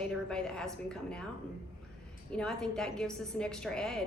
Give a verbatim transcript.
Everybody that has been coming out, and you know, I think that gives us an extra edge.